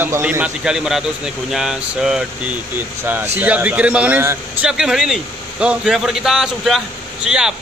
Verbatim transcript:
lima tiga lima ratus negonya sedikit saja. Siap dikirim Bang Onis? Siap kirim hari ini. Oh. Driver kita sudah siap.